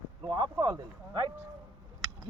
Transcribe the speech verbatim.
నువ్వు ఆపుకోవాలి, రైట్?